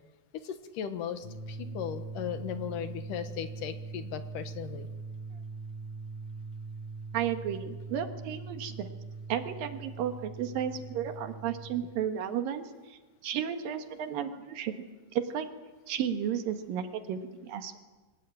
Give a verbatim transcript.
It's a skill most people uh, never learn because they take feedback personally. I agree. Look, Taylor's this. Every time people criticize her or question her relevance, she returns with an evolution. It's like she uses negativity as